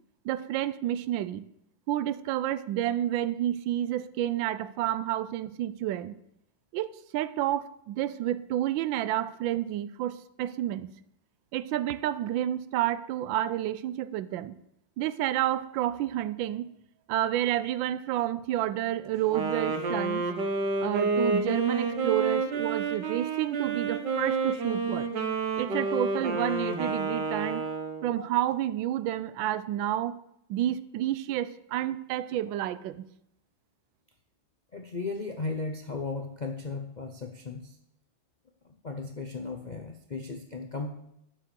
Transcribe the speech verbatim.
The French missionary, who discovers them when he sees a skin at a farmhouse in Sichuan. It set off this Victorian era frenzy for specimens. It's a bit of grim start to our relationship with them. This era of trophy hunting, uh, where everyone from Theodore Roosevelt's sons uh, to German explorers was racing to be the first to shoot one. It's a total one hundred eighty degree turn from how we view them as now these precious, untouchable icons. It really highlights how our cultural perceptions, participation of a species can come